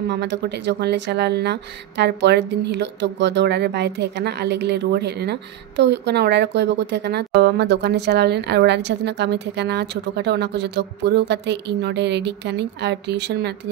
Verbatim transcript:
मामा तक जो ले चला लेना तार पर दिन हिलो तो गद ओड़े बाय थेकना आले गेले रुआड़ हेलेना तो हुकना ओड़े कोई बाको थेकना बाबा मा दुकाने चला लेन और ओड़े जतना कामी थेकना छोटो खाटो ओना को जतो पुरो काते इन नोडे रेडी कानी और ट्यूशन में